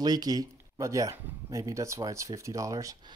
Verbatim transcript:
leaky, but yeah, maybe that's why it's fifty dollars.